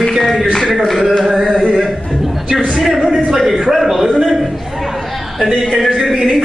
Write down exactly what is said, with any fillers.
Weekend, you're sitting there, uh, you're sitting, it's like incredible, isn't it? And, they, and there's going to be an